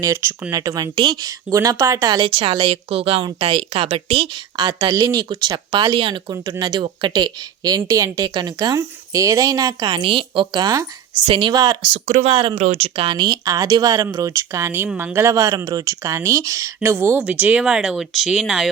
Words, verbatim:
నేర్చుకున్నటువంటి గుణపాఠాలే చాలా ఎక్కువగా ఉంటాయి. కాబట్టి ఆ తల్లి నీకు చెప్పాలి అనుకుంటున్నది ఒక్కటే ఏంటి అంటే కనుక ఏదైనా కానీ ఒక శనివారం శుక్రవారం రోజు కానీ ఆదివారం రోజు కానీ మంగళవారం రోజు కానీ నువ్వు విజయవాడ వచ్చి నా